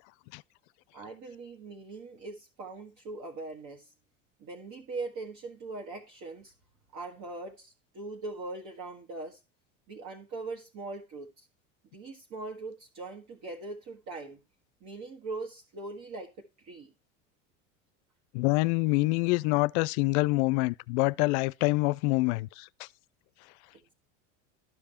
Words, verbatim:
I believe meaning is found through awareness. When we pay attention to our actions, our hurts, to the world around us, we uncover small truths. These small truths join together through time. Meaning grows slowly like a tree. When meaning is not a single moment but a lifetime of moments.